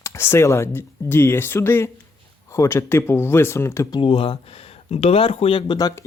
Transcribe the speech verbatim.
сила діє сюди, хоче типу висунути плуга доверху, якби так,